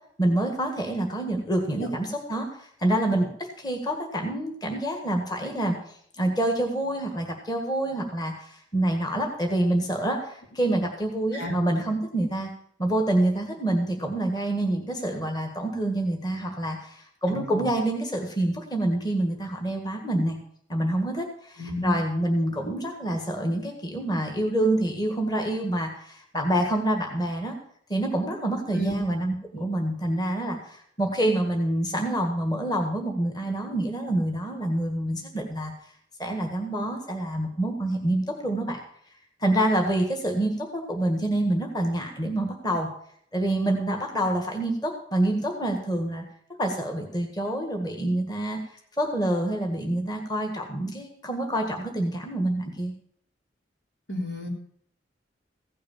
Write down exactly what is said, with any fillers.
mình mới có thể là có những được những cái cảm xúc đó. Thành ra là mình ít khi có cái cảm cảm giác là phải là, ờ, chơi cho vui hoặc là gặp cho vui hoặc là này nọ lắm. Tại vì mình sợ á, khi mà gặp cho vui á, mà mình không thích người ta, mà vô tình người ta thích mình thì cũng là gây nên những cái sự, gọi là, tổn thương cho người ta, hoặc là cũng cũng gây nên cái sự phiền phức cho mình khi mà người ta họ đeo bám mình nè, và mình hông có thích. Rồi Ừm. mình cũng rất là sợ những cái kiểu mà yêu đương thì yêu không ra yêu, mà bạn bè không ra bạn bè đó, thì nó cũng rất là mất thời Ừm. gian và năng lượng của mình. Thành ra đó là một khi mà mình sẵn lòng và mở lòng với một người ai đó, nghĩa đó là người đó là người mà mình xác định là sẽ là gắn bó, sẽ là một mối quan hệ nghiêm túc luôn đó bạn. Thành ra là vì cái sự nghiêm túc đó của mình cho nên mình rất là ngại để mà bắt đầu, tại vì mình đã bắt đầu là phải nghiêm túc, và nghiêm túc là thường là rất là sợ bị từ chối, rồi bị người ta phớt lờ hay là bị người ta coi trọng cái không có coi trọng cái tình cảm của mình bạn kia. Ừm.